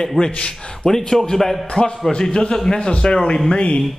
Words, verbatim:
rich. When it talks about prosperous, it doesn't necessarily mean